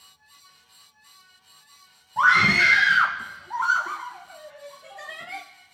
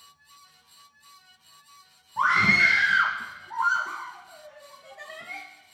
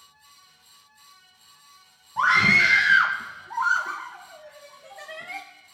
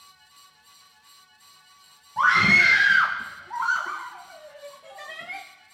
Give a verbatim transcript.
(no speech)